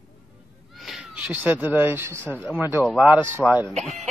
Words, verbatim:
She said today, she said, I'm going to do a lot of sliding.